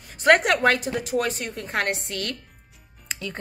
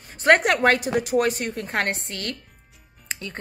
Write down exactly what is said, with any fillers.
So let's get right to the toy so you can kind of see.